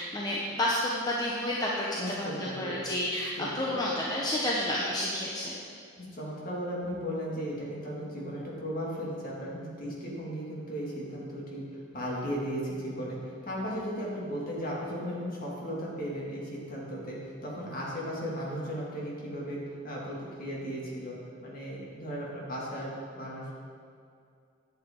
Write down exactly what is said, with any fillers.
মানে বাস্তববাদী হয়ে তারপর চিন্তা আচ্ছা, ভাবনা বুঝতে করার যে পেরেছি। আ বুঝতে পেরেছি। প্রবণতাটা সেটা আসলে আমাকে শিখিয়েছে। চমৎকারভাবে আপনি বললেন যে এটা কিন্তু আপনার জীবনে একটা প্রভাব ফেলেছে। আপনার কিন্তু দৃষ্টিভঙ্গি কিন্তু এই সিদ্ধান্তটি পাল্টিয়ে দিয়েছে জীবনে। তার পাশে যদি আপনি বলতেন যে আপনি যখন এরকম সফলতা পেলেন এই সিদ্ধান্ততে, তখন আশেপাশের মানুষজন আপনাকে কিভাবে আ প্রতিক্রিয়া দিয়েছিল? মানে ধরেন আপনার বাসার মানুষ